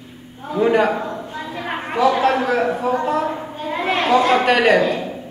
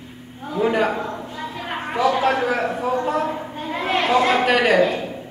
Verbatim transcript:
هنا فوق فوق فوق الثلاث